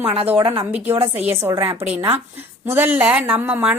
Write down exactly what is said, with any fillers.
மனதோட நம்பிக்கையோட செய்ய சொல்றேன் அப்படின்னா, முதல்ல நம்ம மன